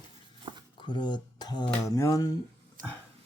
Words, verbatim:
그렇다면